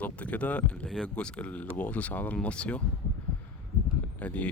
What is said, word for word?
بالظبط كده اللي هي الجزء اللي باصص على الناصية ادي